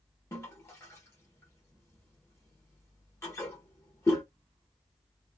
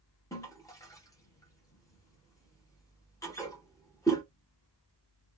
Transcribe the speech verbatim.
(no speech)